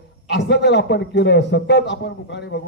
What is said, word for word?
असं जर आपण केलं, सतत आपण मुखाने भगवंत